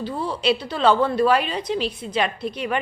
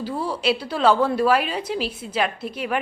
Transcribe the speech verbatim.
শুধু এতে তো লবণ দেওয়াই রয়েছে মিক্সির জার থেকে এবার